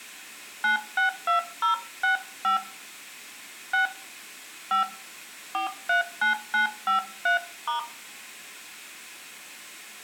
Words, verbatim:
(no speech)